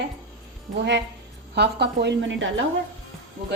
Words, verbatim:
वो है half cup oil मैंने डाला हुआ है।